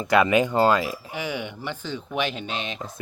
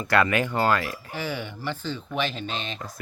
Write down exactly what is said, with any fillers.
การได้ห้อยเออมาซื้อควายเห็นแน่